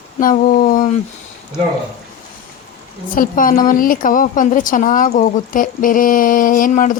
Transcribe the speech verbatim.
ನಾವು ಸ್ವಲ್ಪ ನಮ್ಮನೇಲಿ ಕಬಾಬ್ ಅಂದರೆ ಚೆನ್ನಾಗಿ ಹೋಗುತ್ತೆ. ಬೇರೆ ಏನು ಮಾಡಿದ್ರು